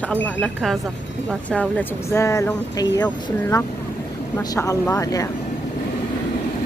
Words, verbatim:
ما شاء الله على كازا، والله ولات غزاله ونقيه وفنه ما شاء الله عليها.